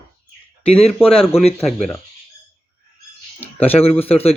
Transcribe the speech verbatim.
তিনের পরে আর গণিত থাকবে না। তো আশা করি বুঝতে পারছো।